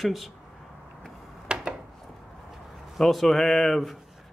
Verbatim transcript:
Also have